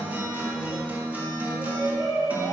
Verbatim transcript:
(no speech)